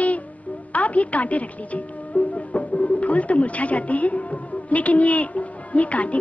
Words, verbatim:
आप ये कांटे रख लीजिए। फूल तो मुरझा जाते हैं, लेकिन ये ये कांटे